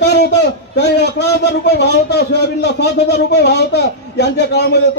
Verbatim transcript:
तर होतं. काही अकरा हजार रुपये भाव होता, सोयाबीनला सात हजार रुपये भाव होता. यांच्या काळामध्ये